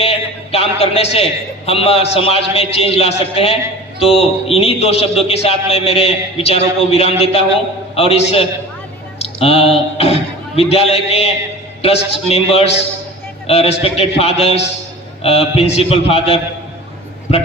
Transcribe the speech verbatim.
काम करने से हम समाज में चेंज ला सकते हैं। तो इन्हीं दो शब्दों के साथ मैं मेरे विचारों को विराम देता हूं और इस विद्यालय के trust members, respected fathers, principal father